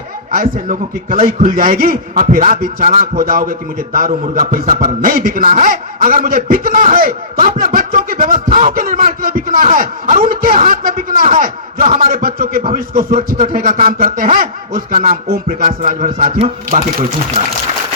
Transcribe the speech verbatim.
ऐसे लोगों की कलाई खुल जाएगी और फिर आप भी चालाक हो जाओगे कि मुझे दारू मुर्गा पैसा पर नहीं बिकना है। अगर मुझे बिकना है तो अपने बच्चों की व्यवस्थाओं के निर्माण के लिए बिकना है और उनके हाथ में बिकना है जो हमारे बच्चों के भविष्य को सुरक्षित रखने का काम करते हैं। उसका नाम ओम प्रकाश राजभर साथियों, बाकी कोई दूसरा।